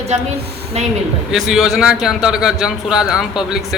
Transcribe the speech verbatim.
जमीन नहीं मिल रही। इस योजना के अंतर्गत जन सुराज आम पब्लिक से